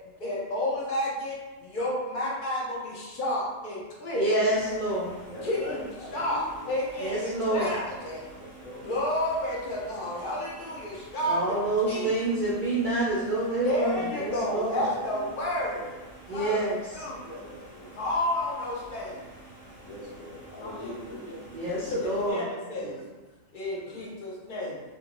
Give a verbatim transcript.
And all as I get, your, my mind will be sharp and clear. Yes, Lord. Keep sharp and yes, Lord. Glory to God. Hallelujah. Sharp. All those things that be not as though they were. There you go. That's the word. Yes. Call on those things. Yes, Lord. In Jesus' name.